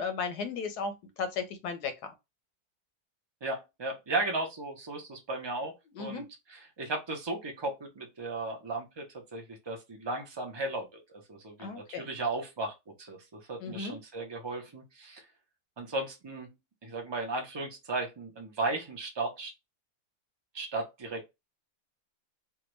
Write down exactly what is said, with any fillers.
äh, mein Handy ist auch tatsächlich mein Wecker. Ja, ja. Ja, genau so so ist das bei mir auch. Mhm. Und ich habe das so gekoppelt mit der Lampe tatsächlich, dass die langsam heller wird, also so wie 'n Ah, okay. natürlicher Aufwachprozess. Das hat mir schon Mhm. sehr geholfen. Ansonsten, ich sage mal in Anführungszeichen, 'n weichen Start st statt direkt